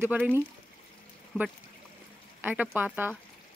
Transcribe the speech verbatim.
দিতে পারিনি, বাট একটা পাতা